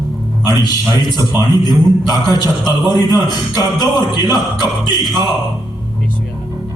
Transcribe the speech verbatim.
आणि शाईचं पाणी देऊन टाकाच्या तलवारीनं कागदावर केला कपटी घाव.